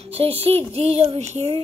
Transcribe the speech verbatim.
So you see these over here?